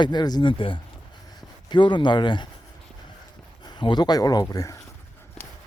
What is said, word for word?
내려지는데 비 오는 날에 오 도까지 올라오고 그래.